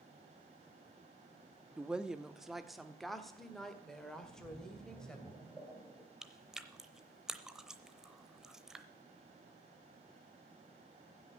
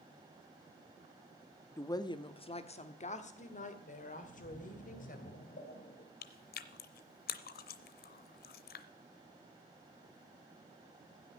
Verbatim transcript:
to William, it was like some ghastly nightmare after an evening's hymn.